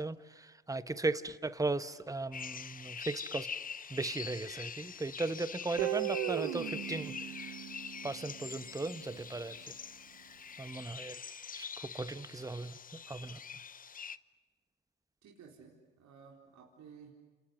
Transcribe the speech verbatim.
কিছু এক্সট্রা খরচ fixed cost বেশি হয়ে গেছে আর কি। তো এটা যদি আপনি কমাইতে পারেন আপনার হয়তো ফিফটিন পার্সেন্ট পর্যন্ত যেতে পারে আর কি। আমার মনে হয় খুব কঠিন কিছু হবে হবে না। ঠিক আছে, আপনি